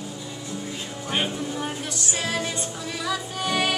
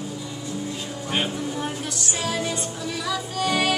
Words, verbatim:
Yeah.